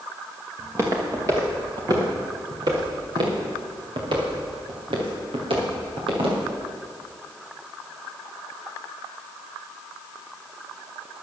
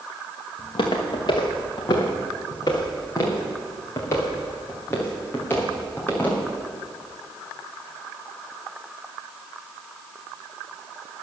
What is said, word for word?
(no speech)